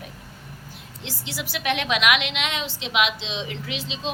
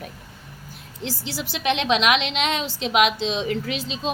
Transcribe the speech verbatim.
इसकी सबसे पहले बना लेना है, उसके बाद एंट्रीज लिखो,